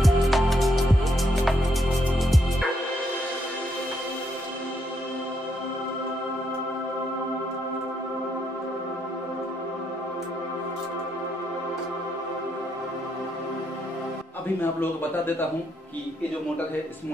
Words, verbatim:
अभी मैं आप लोगों को बता देता हूं कि ये जो मोटर है इसमें